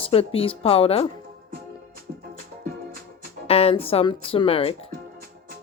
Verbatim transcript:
split peas powder, and some turmeric.